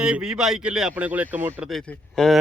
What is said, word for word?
ਵੀਹ ਬਾਈ ਕਿੱਲੇ ਆਪਣੇ ਕੋਲ ਇੱਕ ਮੋਟਰ ਤੇ ਇੱਥੇ।